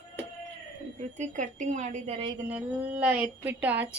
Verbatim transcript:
Cutting ಮಾಡಿದ್ದಾರೆ. ಇದನ್ನೆಲ್ಲ ಎತ್ಬಿಟ್ಟು ಆಚೆ